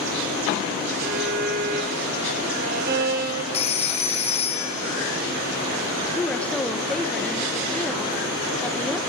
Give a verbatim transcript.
You are so favored. Yeah.